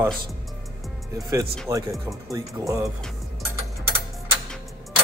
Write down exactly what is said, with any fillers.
It fits like a complete glove.